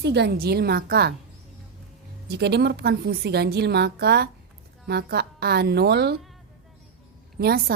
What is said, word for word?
fungsi ganjil maka jika dia merupakan fungsi ganjil maka maka A nol nya